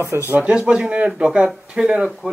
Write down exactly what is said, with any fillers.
र त्यसपछि उनीहरूले ढोका ठेलेर